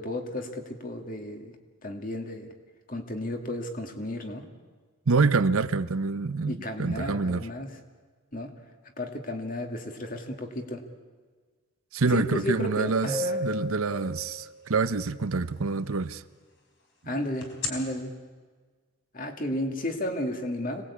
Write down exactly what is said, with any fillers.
podcast, qué tipo de también de contenido puedes consumir, ¿no? No, y caminar, que a mí también me Y encanta caminar, caminar. además, ¿no? Aparte caminar, desestresarse un poquito. Sí, no, Sí, y creo pues que yo creo una de que, las, de, la- de ajá, las claves es el contacto con la naturaleza. ándale, ándale. Ah, qué bien. Sí estaba medio desanimado,